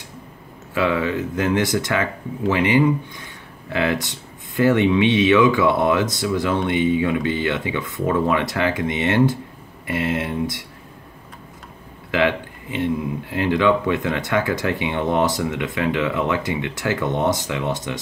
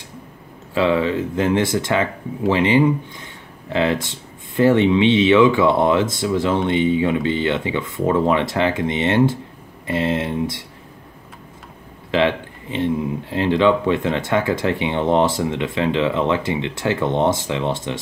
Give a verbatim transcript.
uh, then this attack went in at fairly mediocre odds. It was only going to be, I think, a four to one attack in the end, and that in ended up with an attacker taking a loss and the defender electing to take a loss. They lost a